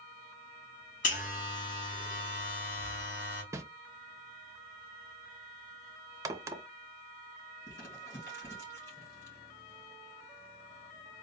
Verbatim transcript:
(no speech)